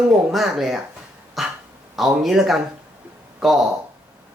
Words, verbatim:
งงมากเลยอะอ่ะเอางี้แล้วกันก็